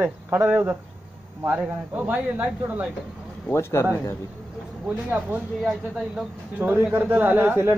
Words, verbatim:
खड़ा रहे उधर, मारेगा नहीं। ओ भाई लाइट छोड़ो, लाइट वॉच कर रहे थे अभी। बोलेंगे आप फोन किया ऐसे था, इन लोग चोरी करते